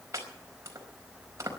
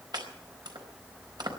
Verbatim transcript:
(no speech)